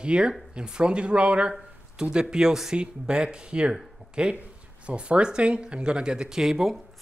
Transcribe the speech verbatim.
here and from this router to the P L C back here, okay? So first thing, I'm gonna get the cable